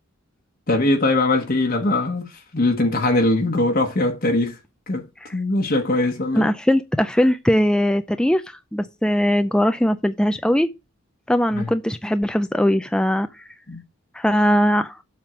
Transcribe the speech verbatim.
طب ايه، طيب عملت ايه لما في ليلة امتحان الجغرافيا والتاريخ؟ كانت ماشية كويس ولا انا ايه؟ قفلت قفلت آه، تاريخ بس، آه، جغرافيا ما قفلتهاش قوي. طبعا ما كنتش بحب الحفظ قوي ف ف